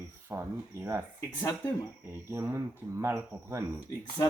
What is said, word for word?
famille Iras. Exactement. Et il y a des gens qui mal comprennent. Exactement.